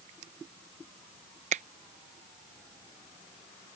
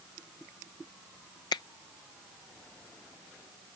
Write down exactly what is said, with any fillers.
(no speech)